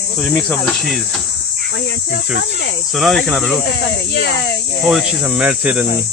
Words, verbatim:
So you mix up the cheese. Well, here until Sunday. So now you can have a look. Uh, yeah, yeah. All the cheese are melted and